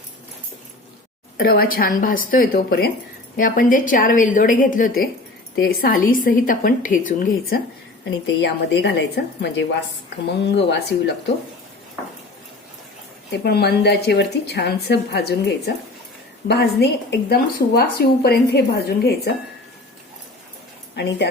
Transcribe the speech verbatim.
रवा छान भाजतोय तोपर्यंत हे आपण जे चार वेलदोडे घेतले होते ते साली सहित आपण ठेचून घ्यायचं आणि ते यामध्ये घालायचं, म्हणजे वास खमंग वास येऊ लागतो. ते पण मंद आचेवरती छानसं भाजून घ्यायचं. भाजणी एकदम सुवास येऊपर्यंत हे भाजून घ्यायचं आणि